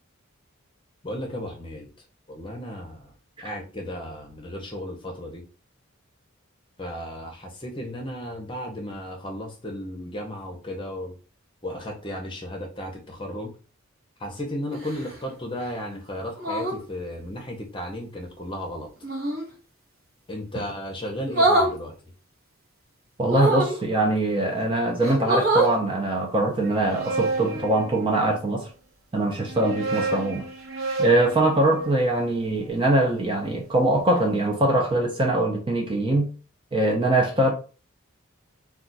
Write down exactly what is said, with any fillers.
بقول لك يا ابو حميد، والله انا قاعد كده من غير شغل الفتره دي. فحسيت ان انا بعد ما خلصت الجامعه وكده و... واخدت يعني الشهاده بتاعه التخرج. حسيت ان انا كل اللي اخترته ده يعني خيارات حياتي ماما في من ناحيه التعليم كانت كلها غلط. ماما انت شغال ايه طيب ماما دلوقتي؟ والله ماما بص، يعني انا زي ما انت عارف ماما طبعا انا قررت ان انا اسيب الطب طبعا طول ما انا قاعد في مصر. انا مش هشتغل بيه في مصر عموما. آه، فانا قررت يعني ان انا يعني كمؤقتا يعني الفتره خلال السنه او الاثنين الجايين، آه، ان انا اشتغل